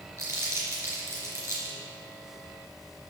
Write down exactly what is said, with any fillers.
(no speech)